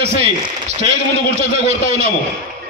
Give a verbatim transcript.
Stage ముందు కూర్చొని కోరుతా ఉన్నాము.